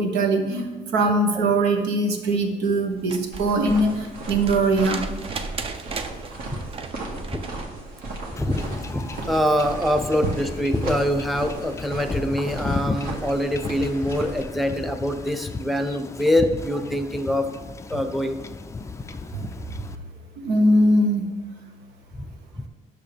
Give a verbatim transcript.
Italy, from Floreti Street to Pisco in Liguria. Uh, uh, float this week. Uh, you have uh, converted me. I'm already feeling more excited about this. When were you thinking of uh, going? Mm,